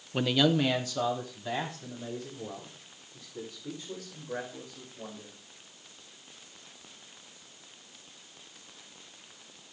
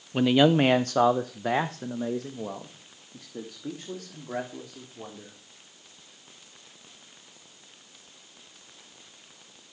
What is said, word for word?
When the young man saw this vast and amazing wealth, he stood speechless and breathless with wonder.